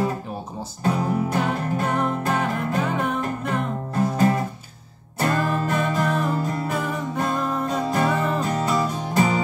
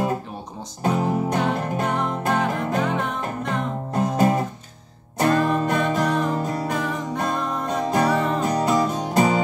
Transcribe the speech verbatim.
Et on recommence.